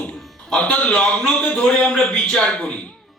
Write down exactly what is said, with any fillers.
অর্থাৎ লগ্নকে ধরে আমরা বিচার করি